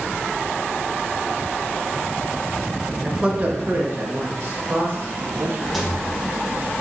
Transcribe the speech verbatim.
I plugged up courage at once. Cross,